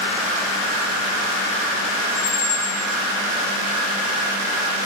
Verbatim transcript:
(no speech)